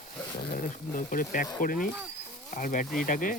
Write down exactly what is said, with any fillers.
সুন্দর করে প্যাক করে নিই আর ব্যাটারিটাকে